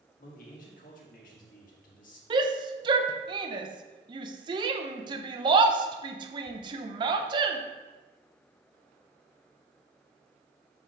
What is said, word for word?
Among the ancient cultured nations of Egypt, it is Mister Penis, you seem to be lost between two mountains.